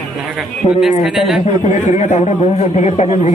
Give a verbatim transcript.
ticket काढून